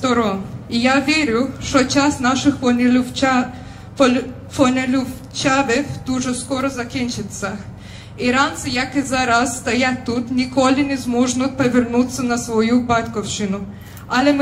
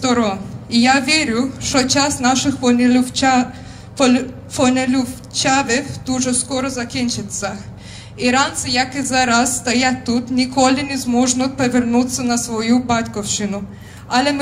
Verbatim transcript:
І я вірю, що час наших понелюбчавів дуже скоро закінчиться. Іранці, як і зараз, стоять тут, ніколи не зможуть повернутися на свою батьківщину. Але